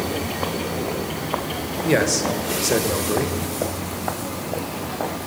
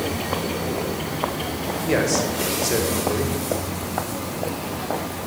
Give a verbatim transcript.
Yes, said Melbury.